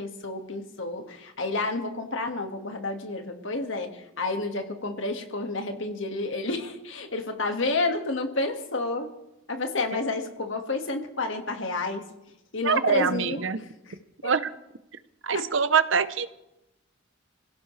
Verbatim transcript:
Pensou, pensou. Aí ele, ah, não vou comprar não, vou guardar o dinheiro. Eu falei, pois é. Aí no dia que eu comprei a escova, eu me arrependi. Ele, ele, ele falou, tá vendo? Tu não pensou. Aí eu falei assim, é, mas a escova foi cento e quarenta reais e não é, três mil. Amiga. A escova tá aqui.